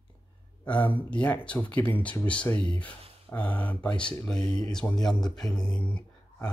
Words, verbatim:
Um, the act of giving to receive uh, basically is one of the underpinning